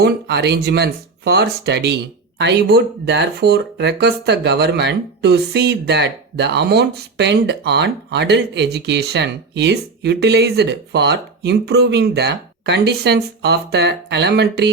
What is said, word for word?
own arrangements for study. I would therefore request the government to see that the amount spent on adult education is utilized for improving the conditions of the elementary